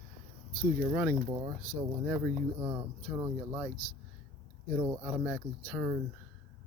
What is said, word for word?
to your running bar. So whenever you um, turn on your lights, it'll automatically turn